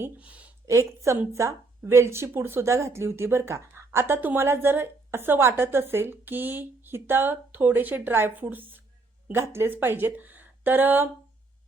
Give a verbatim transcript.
एक चमचा वेलची पूड सुद्धा घातली होती बरं का। आता तुम्हाला जर असं वाटत असेल की इथं थोडेसे ड्रायफ्रूट्स घातलेच पाहिजेत तर